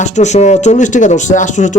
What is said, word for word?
আটশোশো চল্লিশ টাকা ধরছে, আটশোশো